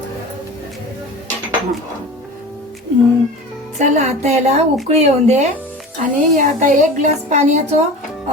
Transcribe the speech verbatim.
चला आता याला उकळी येऊन दे आणि आता एक ग्लास पाण्याचं